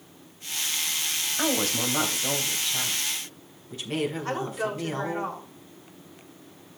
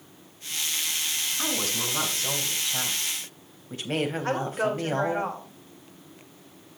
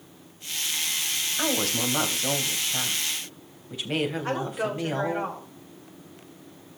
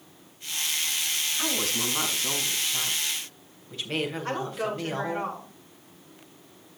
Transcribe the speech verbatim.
I was my mother's oldest child, which made her love for me all.